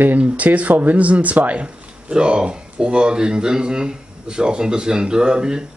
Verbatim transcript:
Den T S V Winsen zwei. Ja, Over gegen Winsen ist ja auch so ein bisschen Derby.